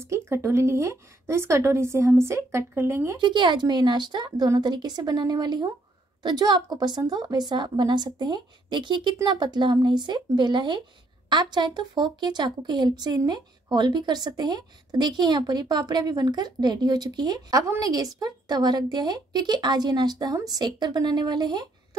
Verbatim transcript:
की कटोरी ली है, तो इस कटोरी से हम इसे कट कर लेंगे। क्योंकि आज मैं ये नाश्ता दोनों तरीके से बनाने वाली हूँ, तो जो आपको पसंद हो वैसा बना सकते हैं। देखिए कितना पतला हमने इसे बेला है। आप चाहे तो फोक के चाकू की हेल्प से इनमें होल भी कर सकते हैं। तो देखिए यहाँ पर ये पापड़ियाँ भी बनकर रेडी हो चुकी है। अब हमने गैस पर तवा रख दिया है, क्योंकि आज ये नाश्ता हम सेक कर बनाने वाले हैं।